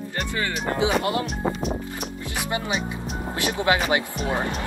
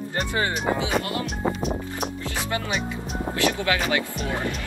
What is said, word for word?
That's where the dog. How long? We should spend like. We should go back at like four.